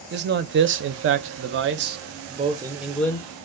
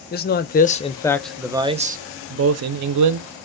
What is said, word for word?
Is not this, in fact, the vice, both in England